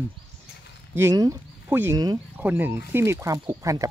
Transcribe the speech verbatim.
หญิงผู้หญิงคนหนึ่งที่มีความผูกพันกับ